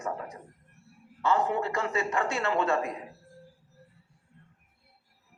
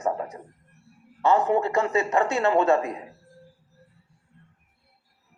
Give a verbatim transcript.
आंसुओं के कण से धरती नम हो जाती है।